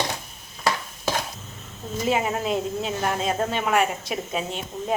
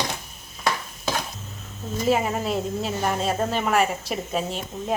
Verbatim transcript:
ഉള്ളി അങ്ങനെ നെരിഞ്ഞതാണ്, അതൊന്ന് നമ്മൾ അരച്ചെടുക്കാൻ. ഉള്ളി